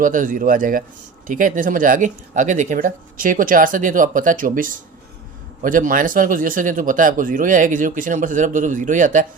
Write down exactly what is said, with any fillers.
तो जीरो आ जाएगा। ठीक है, इतने समझ आ गई। आगे देखें बेटा, छः को चार से दें तो आप पता है चौबीस, और जब माइनस वन को जीरो से दें तो पता है आपको जीरो ही आएगा। जीरो किसी नंबर से ज़रूर दो तो जीरो ही आता है।